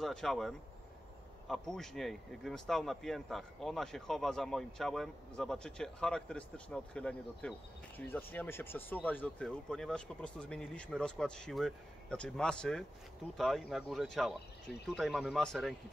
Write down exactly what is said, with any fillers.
za ciałem, a później, gdybym stał na piętach, ona się chowa za moim ciałem, zobaczycie charakterystyczne odchylenie do tyłu. Czyli zaczniemy się przesuwać do tyłu, ponieważ po prostu zmieniliśmy rozkład siły, znaczy masy tutaj na górze ciała. Czyli tutaj mamy masę ręki